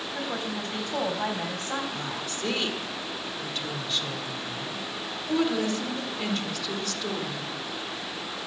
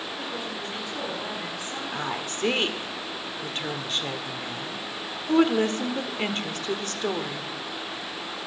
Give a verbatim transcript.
It wasn't to be told I meant some. I see, returned the Shaggy Man, who had listened with interest to the story.